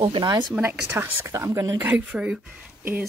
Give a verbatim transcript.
organised. My next task that I'm going to go through is